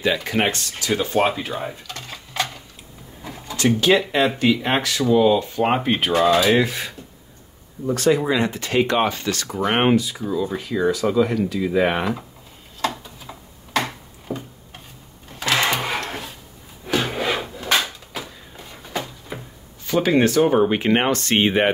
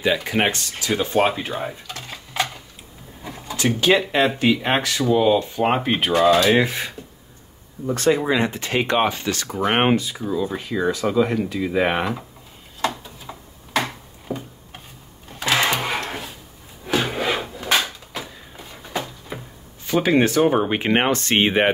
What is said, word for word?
that connects to the floppy drive. To get at the actual floppy drive, it looks like we're gonna have to take off this ground screw over here, so I'll go ahead and do that. Flipping this over, we can now see that